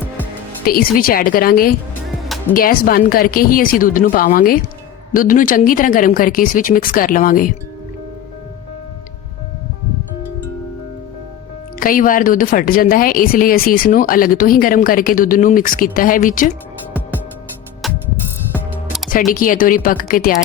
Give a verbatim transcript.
ਤੇ ਇਸ ਵਿੱਚ ਐਡ ਕਰਾਂਗੇ। ਗੈਸ ਬੰਦ ਕਰਕੇ ਹੀ ਅਸੀਂ ਦੁੱਧ ਨੂੰ ਪਾਵਾਂਗੇ। ਦੁੱਧ ਨੂੰ ਚੰਗੀ ਤਰ੍ਹਾਂ ਗਰਮ ਕਰਕੇ ਇਸ ਵਿੱਚ ਮਿਕਸ ਕਰ ਲਵਾਂਗੇ। ਕਈ ਵਾਰ ਦੁੱਧ ਫਟ ਜਾਂਦਾ ਹੈ, ਇਸ ਲਈ ਅਸੀਂ ਇਸ ਨੂੰ ਅਲੱਗ ਤੋਂ ਹੀ ਗਰਮ ਕਰਕੇ ਦੁੱਧ ਨੂੰ ਮਿਕਸ ਕੀਤਾ ਹੈ ਵਿੱਚ। ਸਾਡੀ ਘੀਆ ਤੋਰੀ ਪੱਕ ਕੇ ਤਿਆਰ